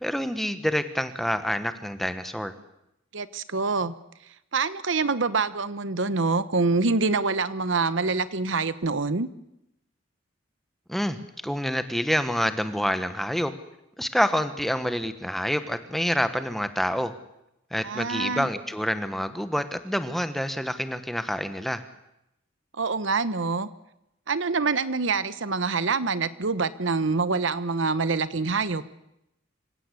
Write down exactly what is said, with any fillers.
pero hindi direktang kaanak ng dinosaur. Gets ko. Paano kaya magbabago ang mundo 'no, kung hindi nawala ang mga malalaking hayop noon? Hmm, kung nanatili ang mga dambuhalang hayop, mas kakaunti ang maliliit na hayop at mahihirapan ng mga tao. At mag-iiba Ah, ang itsura ng mga gubat at damuhan dahil sa laki ng kinakain nila. oo nga 'no. Ano naman ang nangyari sa mga halaman at gubat nang mawala ang mga malalaking hayop?